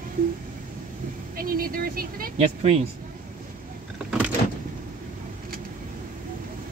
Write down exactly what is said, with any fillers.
And you need the receipt for this? Yes, please.